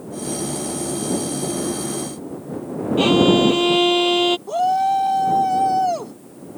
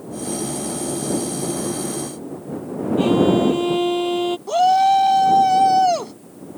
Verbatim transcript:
(no speech)